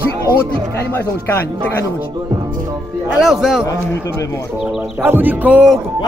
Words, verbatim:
Ontem carne mais onde? Carne, não tem carne onde? É Leozão. Muito bem, mano. Água de coco.